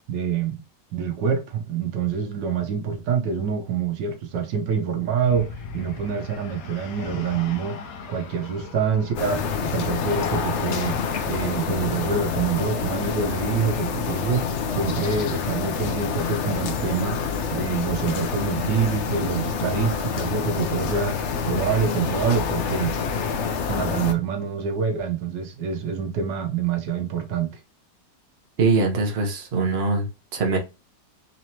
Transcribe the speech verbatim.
de, del cuerpo. Entonces, lo más importante es uno, como cierto, estar siempre informado y no ponerse a meter en el organismo cualquier sustancia, tampoco esto porque, eh, como ya se lo recomiendo, como hemos vivido, siempre estar muy pendiente pues, con el tema de los efectos científicos, las estadísticas, lo que todo sea probable, comprobable, porque con la salud hermano no se juega, entonces es, es un tema demasiado importante. Y antes pues uno se me